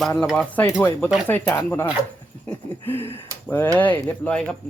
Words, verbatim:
บานละบ่ใส่ถ้วยบ่ต้องใส่จานพุ่นนะเอ้ยเรียบร้อยครับ